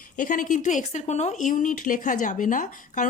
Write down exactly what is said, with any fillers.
এখানে কিন্তু এক্সের কোনো ইউনিট লেখা যাবে না, কারণ